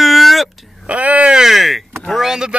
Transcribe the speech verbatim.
Hey, we're on the back.